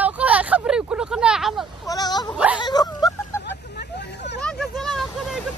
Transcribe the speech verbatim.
أقول خبري يكونوا قناع عمل ولا أقول